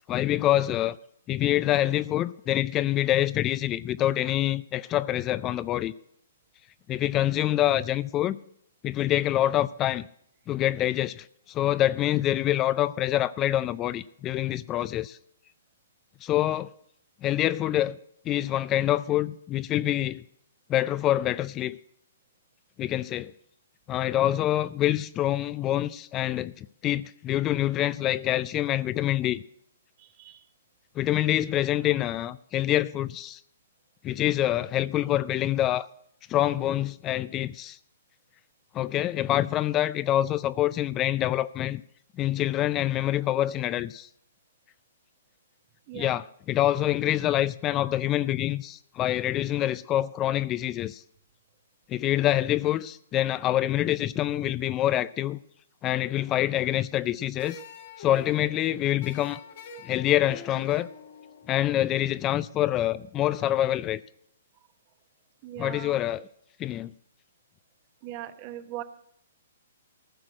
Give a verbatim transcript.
Why? Because uh, if we eat the healthy food, then it can be digested easily without any extra pressure on the body. If we consume the junk food, it will take a lot of time to get digest. So that means there will be a lot of pressure applied on the body during this process. So healthier food uh, is one kind of food which will be better for better sleep, we can say. Uh, it also builds strong bones and teeth due to nutrients like calcium and vitamin D. Vitamin D is present in uh, healthier foods, which is uh, helpful for building the strong bones and teeth. Okay, apart from that, it also supports in brain development in children and memory powers in adults. Yeah. Yeah, it also increases the lifespan of the human beings by reducing the risk of chronic diseases. If we eat the healthy foods, then our immunity system will be more active and it will fight against the diseases. So ultimately, we will become healthier and stronger, and uh, there is a chance for uh, more survival rate. What is Yeah, your uh, opinion? yeah. Uh, what